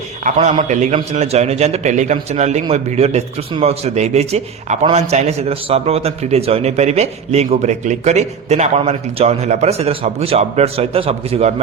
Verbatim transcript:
ଆପଣ ଆମ Telegram channel join हो जाते टेलीग्राम चैनल लिंक मैं वीडियो डिस्क्रिप्शन बॉक्स में दे देछि आपण मान चाहिले से सर्वप्रथम फ्री रे जॉइन हो पारिबे लिंक ऊपर क्लिक करी देन आपण मान जॉइन होला पर से सब कुछ अपडेट सहित सब कुछ